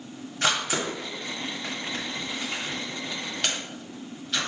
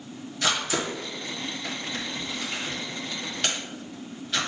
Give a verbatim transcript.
(no speech)